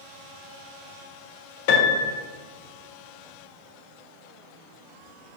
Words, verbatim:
(no speech)